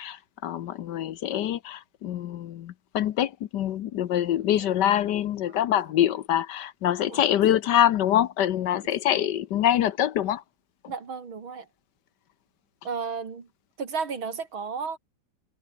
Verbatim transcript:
uh, mọi người sẽ um, phân tích và visualize lên rồi các bảng biểu và nó sẽ chạy real time đúng không? Ừ, nó sẽ chạy ngay lập tức đúng không? Dạ vâng, đúng rồi ạ. Ờ, thực ra thì nó sẽ có